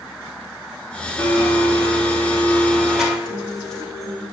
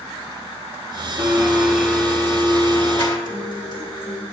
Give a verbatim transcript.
(no speech)